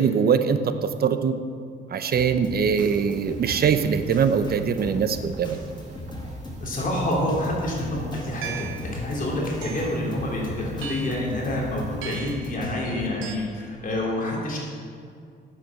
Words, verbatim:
اللي جواك أنت بتفترضه عشان آآ مش شايف الاهتمام أو التقدير من الناس اللي قدّامك؟ الصراحة آه، ما حدش منهم قال لي حاجة، لكن عايز أقول لك التجاهل اللي هم بيتجاهلوه ليّا إن أنا موجود بعيد يعني عي يعني آآ وما حدش